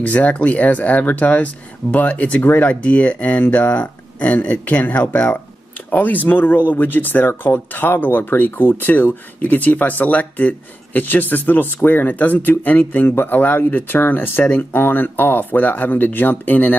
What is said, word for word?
exactly as advertised, but it's a great idea, and uh, and it can help out. All these Motorola widgets that are called toggle are pretty cool too. You can see if I select it, it's just this little square, and it doesn't do anything but allow you to turn a setting on and off without having to jump in and out.